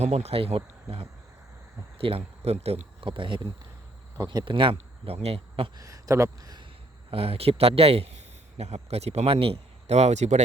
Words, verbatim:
ฮอร์โมนไข่หดนะครับที่หลังเพิ่มเติมเข้าไปให้เป็นดอกเห็ดเป็นงามดอกใหญ่เนาะสำหรับคลิปตัดใหญ่นะครับก็สิประมาณนี้แต่ว่าสิบ่ได้